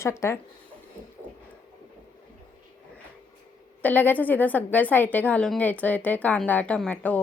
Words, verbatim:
शकता. तर लगेचच इथं सगळं साहित्य घालून घ्यायचं. इथे कांदा, टोमॅटो,